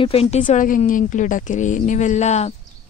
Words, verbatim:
ನೀವು ಟ್ವೆಂಟೀಸ್ ಒಳಗೆ ಹೆಂಗೆ ಇನ್ಕ್ಲೂಡ್ ಹಾಕಿರಿ ನೀವೆಲ್ಲ